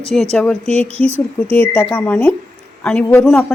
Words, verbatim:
ह्याच्यावरती एकही सुरकुती येता कामा नये आणि वरून आपण